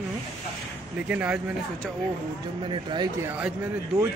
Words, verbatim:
लेकिन आज मैंने सोचा ओहो, जब मैंने ट्राई किया, आज मैंने दो